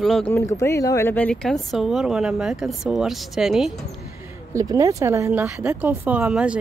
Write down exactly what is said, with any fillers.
فلوق من قبيله وعلى بالي كنصور وانا ما كنصورش تاني البنات. انا هنا حدا كونفورما